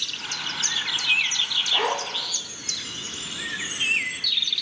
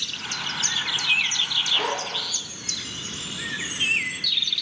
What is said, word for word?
(no speech)